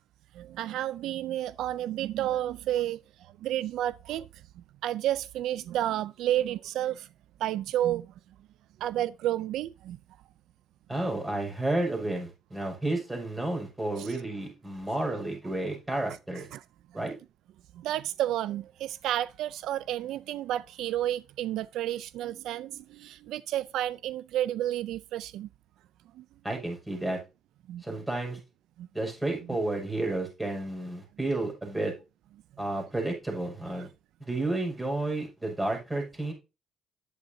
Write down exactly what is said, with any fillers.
I have been uh, on a bit of a Gridmark kick. I just finished The Blade Itself by Joe Abercrombie. Oh, I heard of him. Now he's known for really morally gray characters, right? That's the one. His characters are anything but heroic in the traditional sense, which I find incredibly refreshing. I can see that. Sometimes the straightforward heroes can feel a bit uh, predictable. Uh, do you enjoy the darker themes?